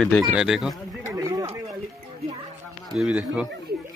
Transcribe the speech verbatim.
देख रहे हैं, देखो ये भी देखो।